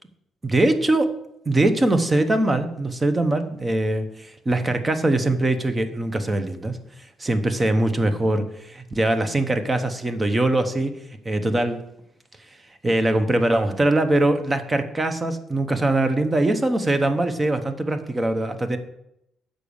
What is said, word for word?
De hecho, de hecho no se ve tan mal, no se ve tan mal. Eh, las carcasas yo siempre he dicho que nunca se ven lindas. Siempre se ve mucho mejor llevarlas sin carcasas, siendo YOLO así. Eh, total, eh, la compré para mostrarla, pero las carcasas nunca se van a ver lindas y esa no se ve tan mal y se ve bastante práctica, la verdad. Hasta te-